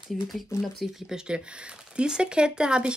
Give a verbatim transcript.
die wirklich unabsichtlich bestelle. Diese Kette habe ich